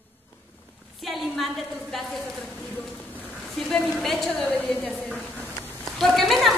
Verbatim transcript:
Si al imán de tus gracias atractivo sirve mi pecho de obediente acero, porque me enamoré.